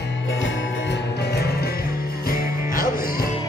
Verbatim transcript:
(no speech)